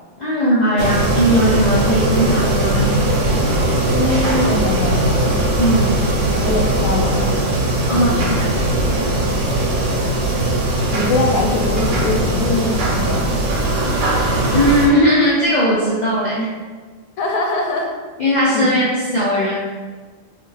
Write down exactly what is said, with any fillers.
嗯，好呀，听到这个可以分享一个吗？嗯，我也知道了。啊，啥呀？你不要改写一个词，你有什么想法？嗯，这个我知道嘞，因为他是那边小人。